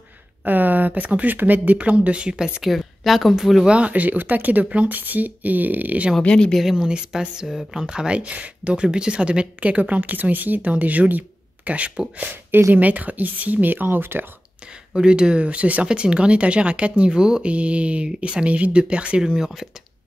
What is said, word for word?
Euh, parce qu'en plus je peux mettre des plantes dessus, parce que là comme vous pouvez le voir j'ai au taquet de plantes ici et j'aimerais bien libérer mon espace euh, plan de travail. Donc le but ce sera de mettre quelques plantes qui sont ici dans des jolis cache-pots et les mettre ici mais en hauteur. Au lieu de... En fait c'est une grande étagère à quatre niveaux et, et ça m'évite de percer le mur en fait.